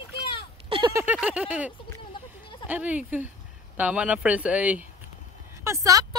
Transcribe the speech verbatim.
Aray ko. Tama na friends ay. What's up?